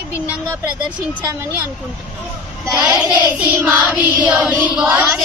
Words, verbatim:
భిన్నంగా ప్రదర్శించామని అనుకుంటున్నాం. దయచేసి మా వీడియోని వాచ్